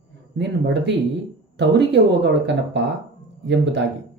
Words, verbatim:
ನಿನ್ನ ಮಡದಿ ತವರಿಗೆ ಹೋಗೋಳು ಕಣಪ್ಪ ಎಂಬುದಾಗಿ.